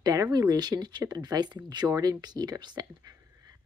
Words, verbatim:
better relationship advice than Jordan Peterson.